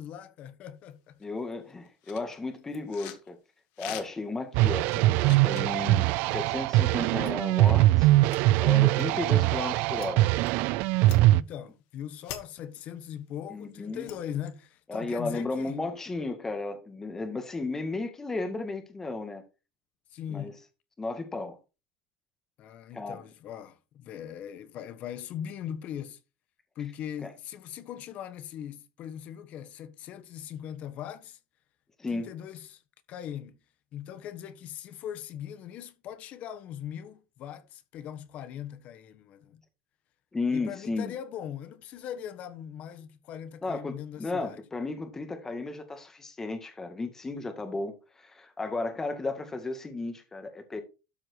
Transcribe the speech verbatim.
lá, cara. Eu, eu acho muito perigoso, cara. Cara, achei uma aqui, ó. Tem setecentos e cinquenta mortes, trinta e dois quilômetros por hora. Então, viu só setecentos e pouco, trinta e dois, né? Então, aí ela lembra que... um motinho, cara. Ela, assim, meio que lembra, meio que não, né? Sim. Mas nove pau. Ah, então, ó, vai, vai subindo o preço. Porque é. se você continuar nesse, por exemplo, você viu que é setecentos e cinquenta watts, Sim. trinta e dois km. Então quer dizer que se for seguindo nisso, pode chegar a uns mil watts, pegar uns quarenta km mais ou menos. Sim, e para mim estaria bom. Eu não precisaria andar mais do que quarenta km não, dentro da não, cidade. Não, para mim com trinta km já tá suficiente, cara. vinte e cinco já tá bom. Agora, cara, o que dá para fazer é o seguinte, cara, é pegar